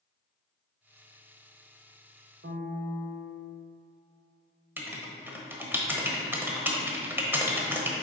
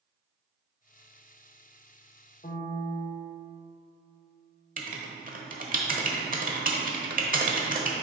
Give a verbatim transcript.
(no speech)